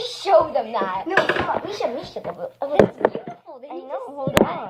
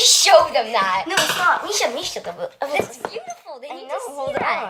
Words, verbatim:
Show them that. No, stop. Misha, Misha, that's beautiful. They need to see that.